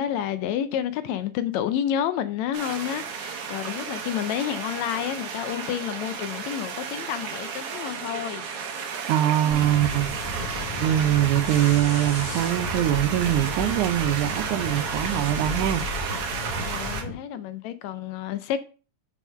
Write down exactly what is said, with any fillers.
Đó là để cho khách hàng tin tưởng với nhớ mình á hơn á. Rồi nhất là khi mình bán hàng online á, người ta ưu tiên là mua từ những cái người có tiếng tăm uy tín hơn thôi. À, ừ, vậy thì làm sao xây dựng thương hiệu cá nhân hiệu quả trên mạng xã hội bà ha? Tôi thấy là mình phải cần uh, xét